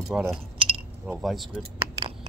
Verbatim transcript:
Righto, little vice grip.